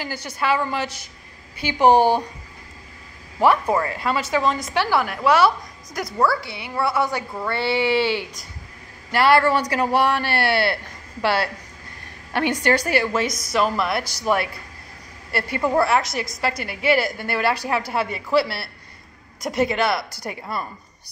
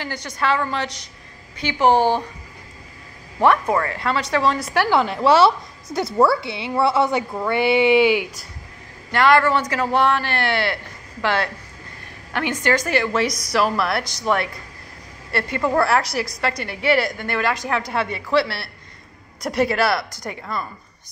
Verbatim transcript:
It's just however much people want for it, how much they're willing to spend on it. Well, since it's working, we're all, I was like, great. Now everyone's going to want it. But, I mean, seriously, it weighs so much. Like, if people were actually expecting to get it, then they would actually have to have the equipment to pick it up, to take it home.